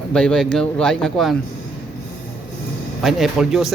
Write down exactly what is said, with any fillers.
Bye-bye right nga kuan. Pineapple juice.